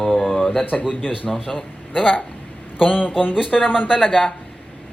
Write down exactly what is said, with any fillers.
So, that's a good news, no? So, di ba? Kung, kung gusto naman talaga,